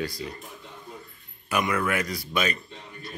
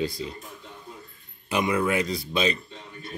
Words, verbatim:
Listen, I'm gonna ride this bike